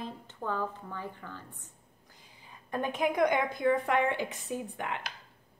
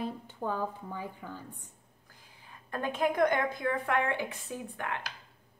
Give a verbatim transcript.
twelve microns. And the Kenko air purifier exceeds that.